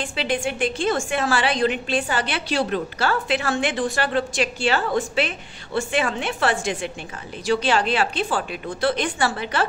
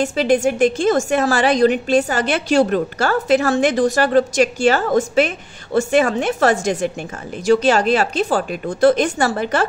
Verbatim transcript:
इस पे डिजिट देखी, उससे हमारा यूनिट प्लेस आ गया क्यूब रूट का। फिर हमने दूसरा ग्रुप चेक किया, उस पे उससे हमने फर्स्ट डिजिट निकाल ली जो कि आ गई आपकी बयालीस। तो इस नंबर का